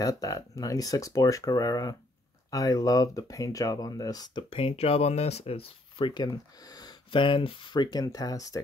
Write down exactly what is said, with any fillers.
At that ninety-six Porsche Carrera. I love the paint job on this. The paint job on this is freaking fan freaking tastic.